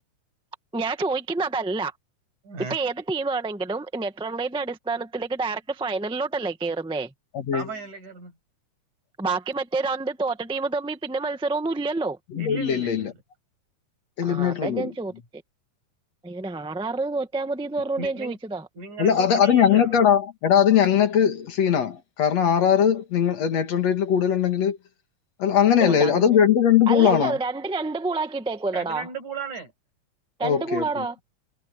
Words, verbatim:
ഞാൻ ചോദിക്കുന്ന അതല്ല. ഇപ്പൊ ഏത് ടീമാണെങ്കിലും നെറ്റ് റൺ റേറ്റിന്റെ അടിസ്ഥാനത്തിലേക്ക് ഡയറക്റ്റ് ഫൈനലിലോട്ടല്ലേ കേറുന്നേ? ബാക്കി മറ്റേ രണ്ട് തോറ്റ ടീം തമ്മിൽ പിന്നെ മത്സരമൊന്നും ഇല്ലല്ലോ. അതാ ഞാൻ ചോദിച്ചേ. ഇവന് ആറാറ് തോറ്റാ മതി എന്ന് പറഞ്ഞോണ്ട് ഞാൻ ചോദിച്ചതാ. അത് ഞങ്ങൾക്കടാ എടാ അത് ഞങ്ങൾക്ക് സീനാ. കാരണം ആറാറ് നിങ്ങൾ നെറ്റ് റൺ റേറ്റിൽ കൂടുതലുണ്ടെങ്കിൽ അങ്ങനെയല്ലേ? അത് രണ്ട് രണ്ട് പൂളാണോ? രണ്ട് രണ്ട് പൂളാക്കിട്ടേക്കുമല്ലോടാ. രണ്ട് പൂളാടാ.